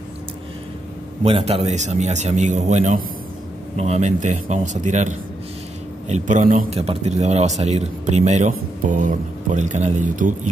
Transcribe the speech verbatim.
Buenas tardes, amigas y amigos. Bueno, nuevamente vamos a tirar el prono, que a partir de ahora va a salir primero por, por el canal de YouTube. Y